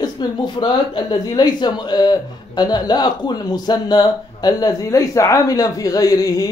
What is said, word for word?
اسم المفرد الذي ليس أنا لا أقول مثنى الذي ليس عاملا في غيره